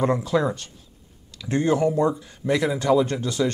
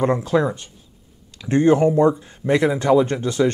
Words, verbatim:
it on clearance. Do your homework, make an intelligent decision.